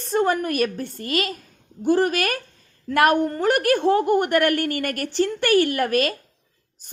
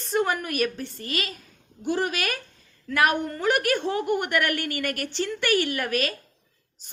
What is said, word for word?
ಯೇಸುವನ್ನು ಎಬ್ಬಿಸಿ, ಗುರುವೇ, ನಾವು ಮುಳುಗಿ ಹೋಗುವುದರಲ್ಲಿ ನಿನಗೆ ಚಿಂತೆ ಇಲ್ಲವೇ?